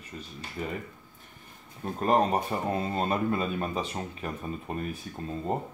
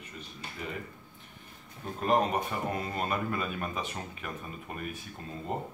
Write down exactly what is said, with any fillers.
Je, je verrai. Donc là, on va faire, on, on allume l'alimentation qui est en train de tourner ici, comme on voit.